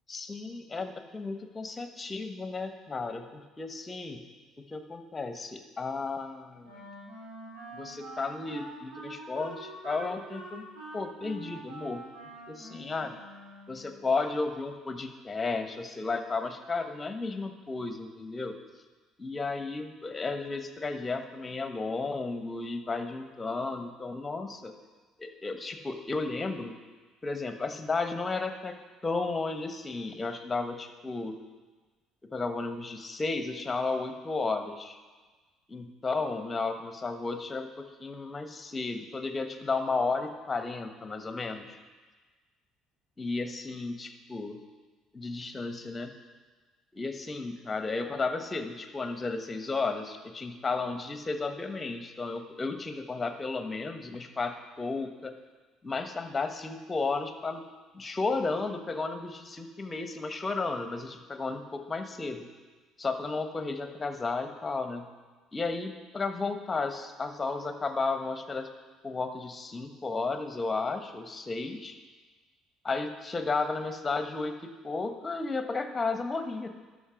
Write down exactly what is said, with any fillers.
Sim, é, é porque é muito cansativo, né, cara? Porque assim, o que acontece? A... Você tá no, no transporte e tal, é um tempo, pô, perdido, morto. Porque assim, ah, você pode ouvir um podcast, ou sei lá e tal, mas, cara, não é a mesma coisa, entendeu? E aí, é, às vezes, o trajeto também é longo e vai juntando. Então, nossa, eu, tipo, eu lembro, por exemplo, a cidade não era até tão longe assim. Eu acho que dava, tipo, eu pegava o ônibus de seis, eu tinha aula oito horas. Então, minha aula começava oito, chegava um pouquinho mais cedo. Então, eu devia, tipo, dar uma hora e quarenta, mais ou menos. E, assim, tipo, de distância, né? E assim, cara, eu acordava cedo, tipo, o ônibus era seis horas, eu tinha que estar lá antes de seis, obviamente. Então eu, eu tinha que acordar pelo menos umas quatro e pouca, mais tardar cinco horas, pra, chorando, pegar o ônibus de cinco e meia, assim, mas chorando, mas eu tinha que pegar o ônibus um pouco mais cedo, só pra não ocorrer de atrasar e tal, né? E aí, pra voltar, as, as aulas acabavam, acho que era por volta de cinco horas, eu acho, ou seis. Aí chegava na minha cidade oito e pouca e ia pra casa, morria.